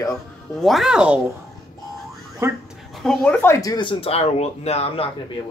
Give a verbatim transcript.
Wow! What if I do this entire world? Nah, I'm not gonna be able to.